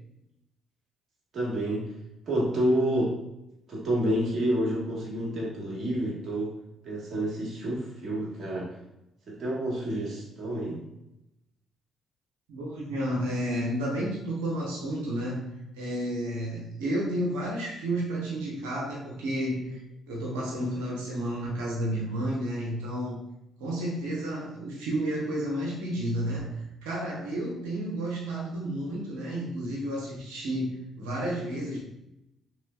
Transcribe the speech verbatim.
Também. Pô, tô, tô tão bem que hoje eu consegui um tempo livre, tô pensando em assistir um filme, cara. Você tem alguma sugestão aí? Bom, Jean, é, ainda bem que tu tocou no assunto, né? É, eu tenho vários filmes para te indicar, até porque eu estou passando o final de semana na casa da minha mãe, né? Então, com certeza, o filme é a coisa mais pedida, né? Cara, eu tenho gostado muito, né? Inclusive, eu assisti várias vezes